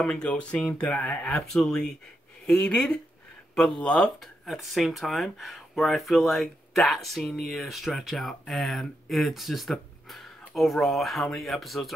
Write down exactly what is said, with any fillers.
come and go scene that I absolutely hated but loved at the same time, where I feel like that scene needed to stretch out, and it's just the overall how many episodes